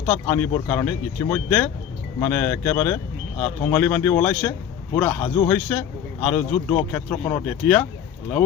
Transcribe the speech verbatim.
তাত আনিবৰ কাৰণে ইতিমধ্যে মানে একেবাৰে ঠঙালি বান্ধি ওলাইছে, পুৰা সাজু হৈছে আৰু যুদ্ধ ক্ষেত্ৰখনত এতিয়া